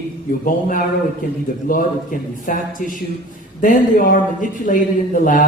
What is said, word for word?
your bone marrow, it can be the blood, it can be fat tissue. Then they are manipulated in the lab.